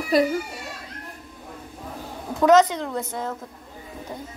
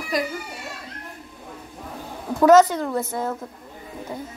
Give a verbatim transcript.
보라색으로 했어요 그때.